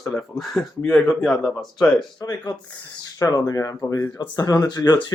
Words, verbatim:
telefon. Miłego dnia dla was. Cześć. Człowiek odstrzelony miałem powiedzieć. Odstawiony, czyli odświeżony.